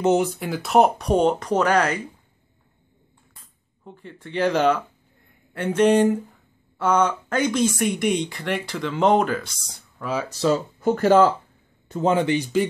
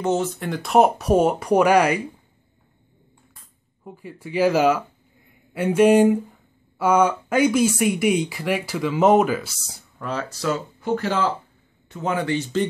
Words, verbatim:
balls in the top port, port A, hook it together, and then uh, A, B, C, D connect to the motors, right? So hook it up to one of these big